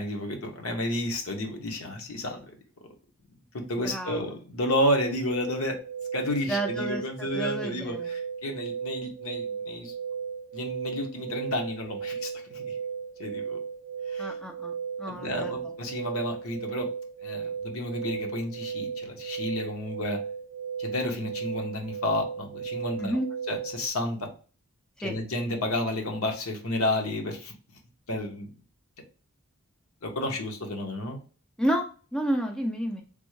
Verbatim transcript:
Tipo che tu non hai mai visto, tipo dici: "Ah sì salve", tipo tutto Bravo. questo dolore, dico da dove Da scaturisce, dico dove considerando scaturatore tipo viene? che nei nei nei nei s ne negli ultimi trent anni non l'ho mai vista, quindi cioè tipo Ah, ah, ah. No, Vabbè, vabbè, ma sì, vabbè, ma ho capito, però, ehm, dobbiamo capire che poi in Sicilia cioè la Sicilia comunque cioè è vero fino a cinquanta anni fa, no, cinquanta no, Mh-mh. cioè sessanta, cioè la Sì. gente pagava le comparse ai funerali per f per cioè lo conosci questo fenomeno, no? No, no, no, no, dimmi, dimmi.